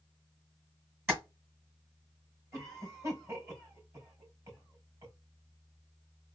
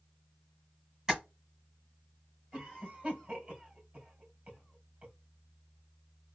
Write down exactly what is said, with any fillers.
(no speech)